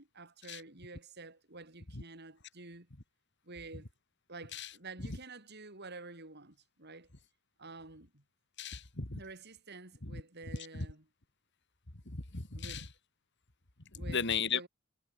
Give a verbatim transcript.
after you accept what you cannot do with, like, that you cannot do whatever you want, right? um the resistance with the with The with native. the